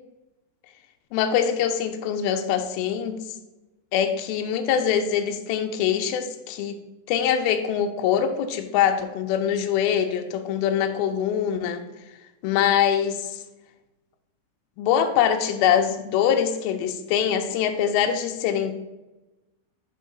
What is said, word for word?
Uma coisa que eu sinto com os meus pacientes é que muitas vezes eles têm queixas que têm a ver com o corpo, tipo, ah, tô com dor no joelho, tô com dor na coluna, mas boa parte das dores que eles têm, assim, apesar de serem